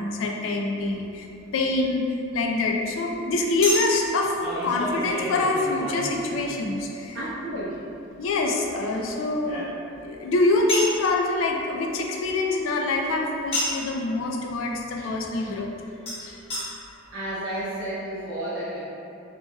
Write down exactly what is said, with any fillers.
uncertainty, pain, like that. So this gives us a f- confidence for our future situations. Yes. Uh, so do you think also like which experience in our life have pushed you the most towards the personal growth?